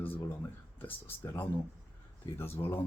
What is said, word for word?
dozwolonych testosteronu, tej dozwolonej